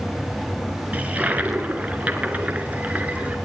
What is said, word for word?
(no speech)